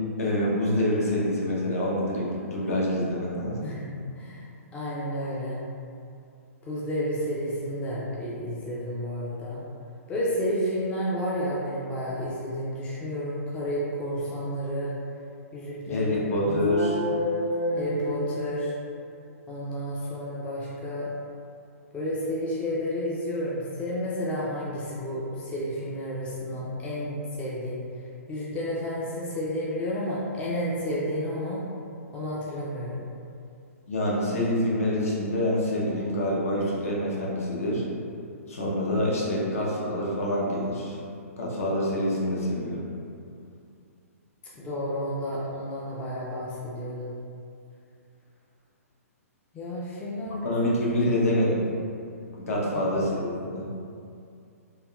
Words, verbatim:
Eee, Buz Devri serisi mesela onu direkt dublajla izlemen lazım. Aynen öyle. Buz Devri serisini de e, izledim bu arada. Böyle seri filmler var ya benim bayağı izlediğim. Düşünüyorum Karayip Korsanları, Yüzüklerin Harry Potter. Efendisi, Harry Potter. Ondan sonra başka böyle seri şeyleri izliyorum. Senin mesela hangisi bu seri filmler arasından en sevdiğin? Yüzüklerin Efendisi'ni sevdiğini biliyorum ama en en sevdiğini onu onu hatırlamıyorum. Yani seri filmler içinde en sevdiğim galiba Yüzüklerin Efendisi'dir. Sonra da işte Godfather falan gelir. Godfather serisini de seviyorum. Doğru onda ondan da bayağı bahsediyordun. Ya filmler Ama bir güzel. türlü izletemedim Godfather serisini.